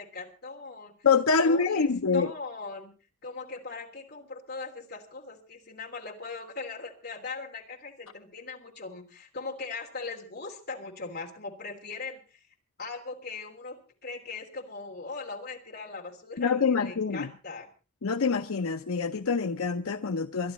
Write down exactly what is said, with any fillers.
de cartón. Totalmente. Listón. Como que para qué compro todas estas cosas que si nada más le puedo dar una caja y se entretiene mucho, como que hasta les gusta mucho más, como prefieren algo que uno cree que es como, oh, la voy a tirar a la basura. No te imaginas. Me encanta. No te imaginas, mi gatito le encanta cuando tú haces